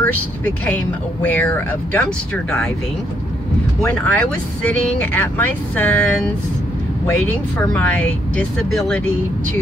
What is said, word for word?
First became aware of dumpster diving when I was sitting at my son's waiting for my disability to